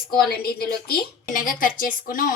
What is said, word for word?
వేసుకోవాలండి. ఇందులోకి చిన్నగా కట్ చేసుకున్న